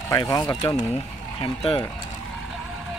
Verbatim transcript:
ไปพร้อมกับเจ้าหนูแฮมสเตอร์